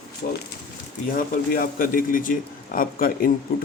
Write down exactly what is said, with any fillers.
तो यहाँ पर भी आपका देख लीजिए, आपका इनपुट